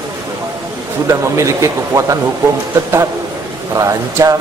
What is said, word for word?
sudah memiliki kekuatan hukum tetap terancam